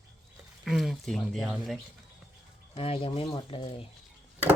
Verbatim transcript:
อืมจริงเดียวเล็กอ่ายังไม่หมดเลย